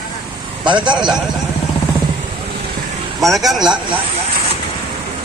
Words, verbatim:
മഴക്കാറല്ല മഴക്കാറല്ല